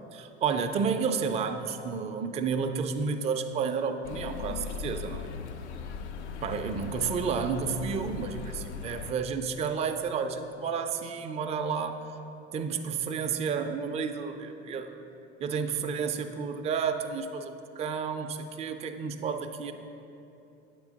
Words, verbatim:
Olha, também eles têm lá nos- no, no canil aqueles monitores que podem dar opinião, quase certeza, não é? Pá, eu nunca fui lá, nunca fui eu, mas em princípio deve a gente chegar lá e dizer, olha, a gente mora assim, mora lá, temos preferência, o meu marido, eu, eu tenho preferência por gato, a minha esposa por cão, não sei o quê, o que é que nos pode aqui